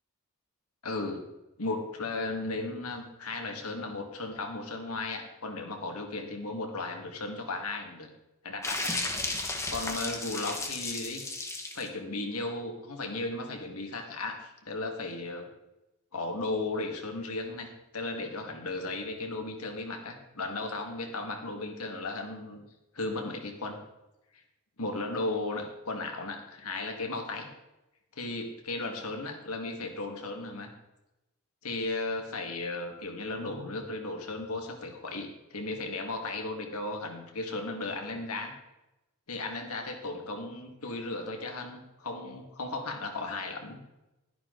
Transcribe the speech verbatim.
Ừ, một là nên à, hai loại sơn, là một sơn trong một sơn ngoài ạ. Còn nếu mà có điều kiện thì mua một loại được sơn cho cả hai cũng được, cái đặt. Còn à, gù lọc thì phải chuẩn bị nhiều, không phải nhiều nhưng mà phải chuẩn bị khá khá, tức là phải ờ, có đồ để sơn riêng này, tức là để cho hắn đỡ giấy với cái đồ bình thường với mặc á. Đoạn đầu tao không biết, tao mặc đồ bình thường là hắn hư mất mấy cái quần. Một là đồ nè, quần áo nè, hai là cái bao tay. Thì cái đoạn sơn á là mình phải trộn sơn rồi mà, thì ờ, phải ờ, kiểu như là đổ nước rồi đổ sơn vô xong phải khuấy, thì mình phải đeo bao tay vô để cho hẳn cái sơn nó đỡ ăn lên da. Thì ăn lên da thì tốn công chùi rửa thôi chứ hắn không không không hẳn là có hại lắm.